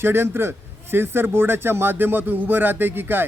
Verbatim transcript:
षड्यंत्र सेन्सर बोर्डाच्या माध्यमातून उभं राहते की काय?